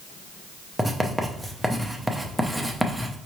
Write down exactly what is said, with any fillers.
(no speech)